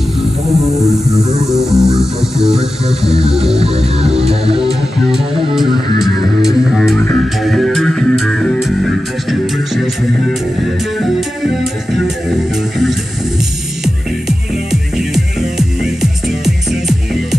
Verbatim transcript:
(no speech)